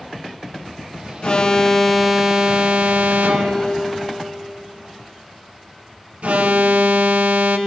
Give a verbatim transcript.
(no speech)